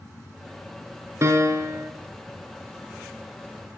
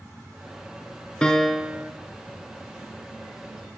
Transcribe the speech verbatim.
(no speech)